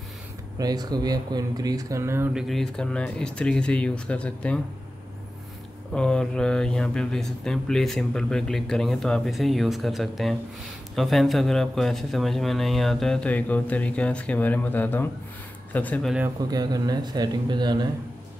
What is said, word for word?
Price को भी आपको इंक्रीज़ करना है और डिक्रीज़ करना है, इस तरीके से यूज़ कर सकते हैं। और यहाँ पे आप देख सकते हैं प्ले सिंपल पे क्लिक करेंगे तो आप इसे यूज़ कर सकते हैं। और फ्रेंड्स, अगर आपको ऐसे समझ में नहीं आता है तो एक और तरीका है, इसके बारे में बताता हूँ। सबसे पहले आपको क्या करना है, सेटिंग पे जाना है।